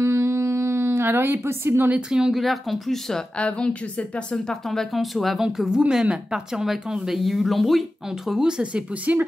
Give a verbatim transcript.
Hum, alors, il est possible dans les triangulaires qu'en plus, avant que cette personne parte en vacances ou avant que vous-même partiez en vacances, ben, il y a eu de l'embrouille entre vous, ça c'est possible.